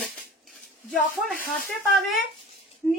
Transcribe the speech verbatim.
যখন হাতে পাবে